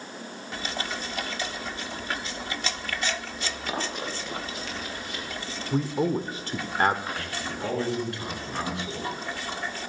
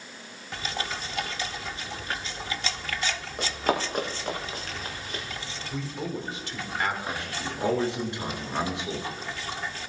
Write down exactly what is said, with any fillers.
We owe it to the athletes to be always in touch when I'm in Florida.